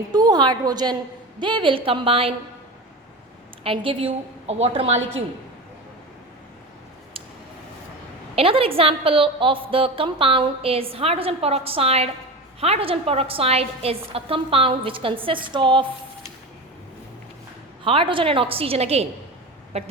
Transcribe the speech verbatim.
two hydrogen, they will combine and give you a water molecule. Another example of the compound is hydrogen peroxide. Hydrogen peroxide is a compound which consists of hydrogen and oxygen again.